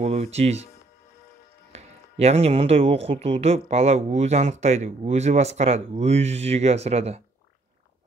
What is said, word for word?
болуы тиіс. Яғни мұндай оқытуды бала өзі анықтайды, өзі басқарады, өзі жүзеге асырады.